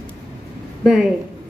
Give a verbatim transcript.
Baik.